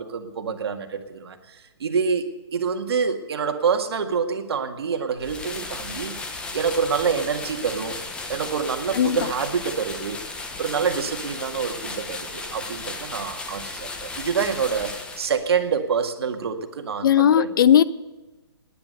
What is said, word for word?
Pomegranate எடுத்துக்கிருவேன். இது இது வந்து என்னோட பர்சனல் குரோத்தையும் தாண்டி, என்னோட ஹெல்த்தையும் தாண்டி எனக்கு ஒரு நல்ல எனர்ஜி தரும். எனக்கு ஒரு நல்ல ஃபுட் ஹேபிட்டை தருது. ஒரு நல்ல டிசிப்ளினான ஒரு ஃபுட்டை தருது அப்படின்றத நான் கான்ஷியஸா இருக்கேன். இதுதான் என்னோட செகண்ட் பர்சனல் குரோத்துக்கு நான் ஏன்னா பண்ற என்னைய